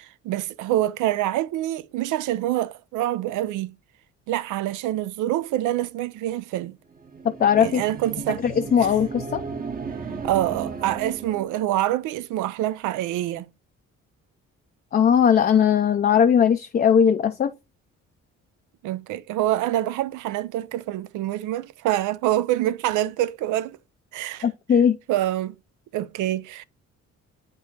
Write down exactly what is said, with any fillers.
بس هو كان راعبني مش عشان هو رعب قوي، لا علشان الظروف اللي انا سمعت فيها الفيلم. طب تعرفي، يعني انا كنت سامع. فاكرة اسمه او القصة؟ اه ع- اسمه هو عربي، اسمه احلام حقيقية. اه لا، انا العربي ماليش فيه قوي للاسف. اوكي، هو انا بحب حنان ترك في الم- في المجمل، فهو فيلم حنان ترك برضه. اوكي. ف اوكي.